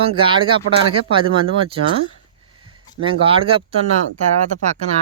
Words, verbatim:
గాడి కప్పడానికి పది మంది వచ్చాం. మేము గాడి కప్పుతున్నాం. తర్వాత పక్కన